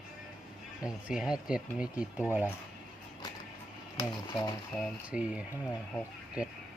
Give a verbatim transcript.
หนึ่งสี่ห้าเจ็ดมีกี่ตัวล่ะหนึ่งสองสามสี่ห้าหกเจ็ด